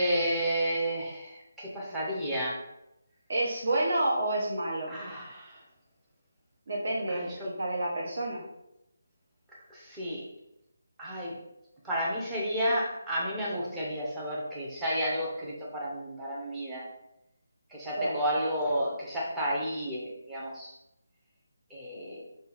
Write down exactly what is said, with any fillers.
Eh, ¿Qué pasaría? ¿Es bueno o es malo? Ah. Depende Ay, yo... quizá de la persona. Sí. Ay, para mí sería, a mí me angustiaría saber que ya hay algo escrito para mí, para mi vida. Que ya tengo algo, que ya está ahí, digamos. Eh,